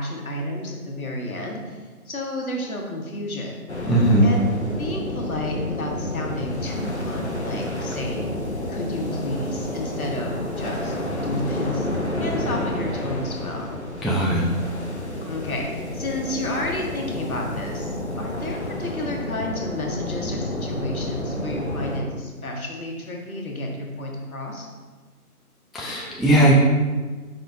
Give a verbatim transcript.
action items at the very end, so there's no confusion. And Hmm. being polite without sounding too blunt, like saying, could you please, instead of just do this, can soften your tone as well. Got it. Okay, since you're already thinking about this, are there particular kinds of messages or situations where you find it especially tricky to get your point across? Yeah,